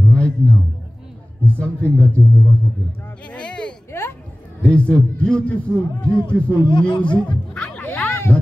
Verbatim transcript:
right now is something that you'll never forget. Yeah. There's a beautiful, beautiful music